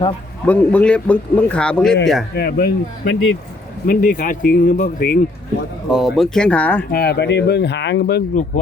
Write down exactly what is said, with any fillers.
ครับเบิ้งเบิ้งเล็บเบิ้งเบิ้งขาเบิ้งเล็บจ้ะเออเบิ้งมันดีมันดีขาสิงหรือบ่สิงอ๋อเบิ้งแข้งขาอ่าบัดนี้เบิ้งหางเบิ้งลูก